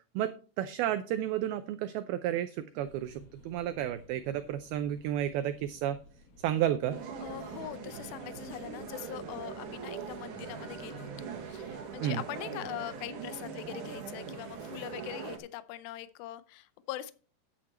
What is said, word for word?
मग तशा अडचणीमधून आपण कशाप्रकारे सुटका करू शकतो? तुम्हाला काय वाटतं? एखादा प्रसंग किंवा एखादा किस्सा सांगाल का? अ, हो, तसं सांगायचं झालं ना, जसं अ, आम्ही ना एकदा मंदिरामध्ये गेलो होतो. म्हणजे हं. आपण नाही का अ, काही प्रसाद वगैरे घ्यायचा किंवा मग फुलं वगैरे घ्यायचे, तर आपण अ, एक पर्स